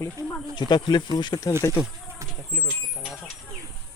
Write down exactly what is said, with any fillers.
জুতা খুলে প্রবেশ করতে হবে, তাই তো? জুতা খুলে প্রবেশ করতে হবে।